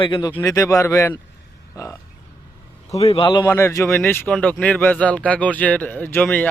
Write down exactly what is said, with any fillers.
কিন্তু নিতে পারবেন। খুবই ভালো মানের জমি, নিষ্কণ্টক নির্ভেজাল কাগজের জমি।